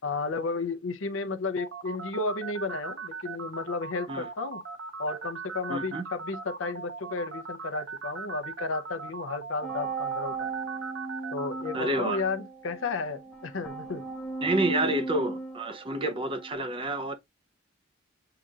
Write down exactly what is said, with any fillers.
आ, लगभग इ- इसी में मतलब एक एनजीओ अभी नहीं बनाया हूँ, लेकिन मतलब हेल्प हम्म। करता हूँ। और कम से कम अभी हम्म। छब्बीस सत्ताईस बच्चों का एडमिशन करा चुका हूँ, अभी कराता भी हूँ हर साल दस पंद्रह का। तो ये अरे बताओ वाह। यार कैसा है? नहीं नहीं यार, ये तो अ, सुन के बहुत अच्छा लग रहा है। और